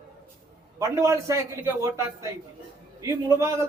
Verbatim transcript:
ಬಂಡವಾಳ ಶಾಹಿಗಳಿಗೆ ಓಟ್ ಹಾಕ್ತಾ ಇದ್ದೀವಿ. ಈ ಮುಳಬಾಗಲ್